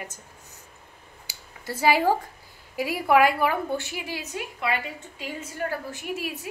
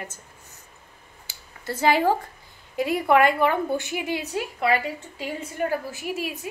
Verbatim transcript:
আচ্ছা, তো যাই হোক, এদিকে কড়াই গরম বসিয়ে দিয়েছি, কড়াইতে একটু তেল ছিল ওটা বসিয়ে দিয়েছি।